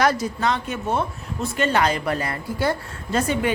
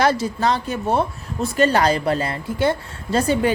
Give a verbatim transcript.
जितना कि वो उसके लायबल हैं, ठीक है। जैसे